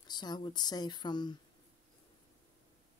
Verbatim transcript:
So I would say from